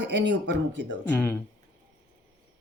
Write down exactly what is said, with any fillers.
એની ઉપર મૂકી દઉં છું.